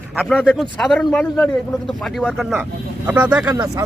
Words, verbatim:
আপনারা দেখুন সাধারণ মানুষ দাঁড়িয়ে, এগুলো কিন্তু পার্টি ওয়ার্কার না, আপনারা দেখেন না।